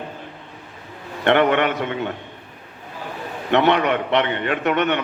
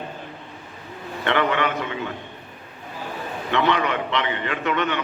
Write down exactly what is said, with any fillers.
யாராவது ஒரு ஆள் சொல்லுங்களேன். நம்மாழ்வார் பாருங்க, எடுத்த உடனே